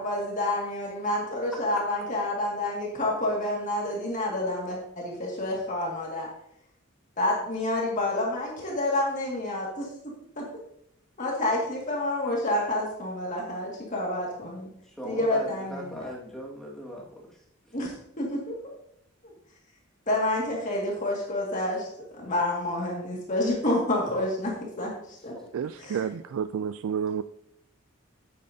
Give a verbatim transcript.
بازی در میاری، من تو رو شهروند کردم دنگ کاپوی بهم ندادی، ندادم به حریف شوی خوار مادر، بعد میاری بالا، من که دلم نمیاد. ما تکلیف ما رو مشخص کن بالاخره چی کار باید کنیم دیگه. به دنگ انجام بده و به من که خیلی خوش گذشت، برام مهم نیست به شما خوش نگذشته. عشق کردی کارتو نشون بدم.